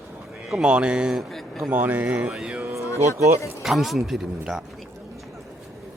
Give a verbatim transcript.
Good morning. Good morning. Good, good. 감순필입니다.